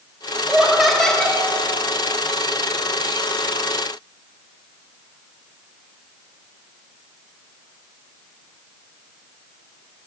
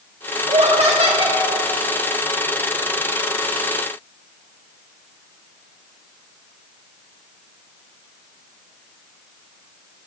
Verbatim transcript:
(no speech)